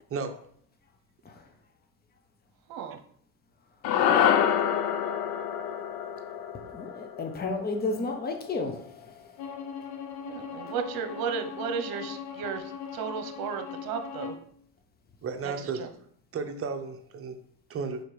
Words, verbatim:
No. Huh. It apparently does not like you. What's your what is what is your your total score at the top though? Right now it says thirty thousand and two hundred.